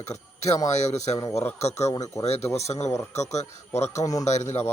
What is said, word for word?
കൃത്യമായ ഒരു സേവനം. ഉറക്കമൊക്കെ കുറേ ദിവസങ്ങൾ ഉറക്കമൊക്കെ ഉറക്കമൊന്നും ഉണ്ടായിരുന്നില്ല.